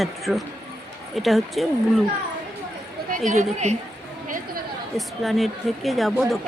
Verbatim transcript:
Metro, এটা হচ্ছে blue. এই যে দেখুন, এসপ্ল্যানেড থেকে যাব